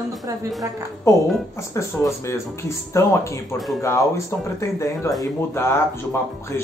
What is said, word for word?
para vir para cá. Ou as pessoas mesmo que estão aqui em Portugal estão pretendendo aí mudar de uma região